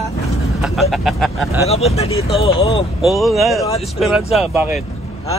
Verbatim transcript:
Nakapunta dito, oo. Oo nga, Esperanza, bakit?